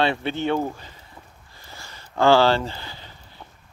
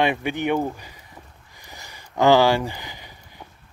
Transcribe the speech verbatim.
My video on